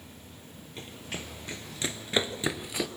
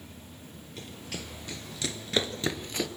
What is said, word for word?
(no speech)